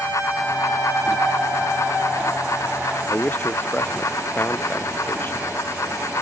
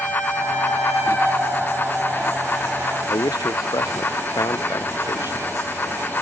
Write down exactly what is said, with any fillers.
I wish to express my profound gratification